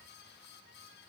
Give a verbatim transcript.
(no speech)